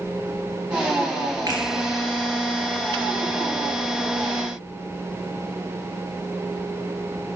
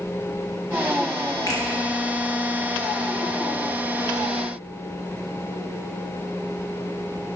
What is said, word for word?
(no speech)